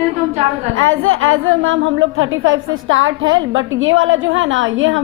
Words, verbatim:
तो हम चार हजार as a as a ma'am हम लोग थर्टी फाइव से स्टार्ट है, बट ये वाला जो है ना ये हम